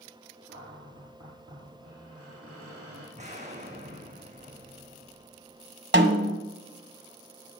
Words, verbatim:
(no speech)